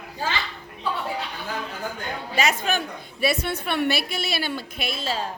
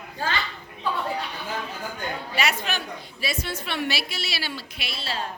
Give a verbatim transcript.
That's from, this one's from Michaeli and Michaela.